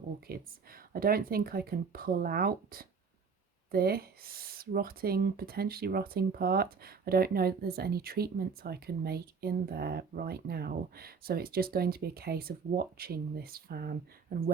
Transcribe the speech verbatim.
orchids. I don't think I can pull out this rotting, potentially rotting part. I don't know that there's any treatments I can make in there right now, so it's just going to be a case of watching this fan and